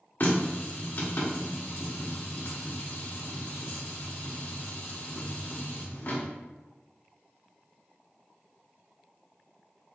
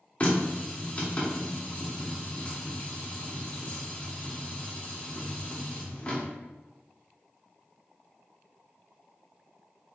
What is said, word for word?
(no speech)